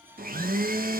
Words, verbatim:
(no speech)